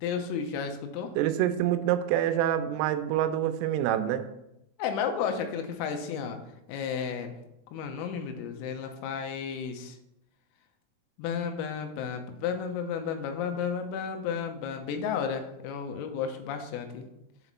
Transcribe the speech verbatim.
Taylor Swift, já escutou? Taylor Swift muito não, porque aí é já mais pro lado efeminado, né? É, mas eu gosto daquilo que faz assim, ó. É... Como é o nome, meu Deus? Ela faz... Bem da hora. Eu, eu gosto bastante.